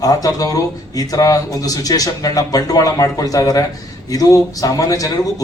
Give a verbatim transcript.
ಆ ತರದವರು ಈ ತರ ಒಂದು ಸಿಚುಯೇಷನ್ಗಳನ್ನ ಬಂಡವಾಳ ಮಾಡ್ಕೊಳ್ತಾ ಇದಾರೆ. ಇದು ಸಾಮಾನ್ಯ ಜನರಿಗೂ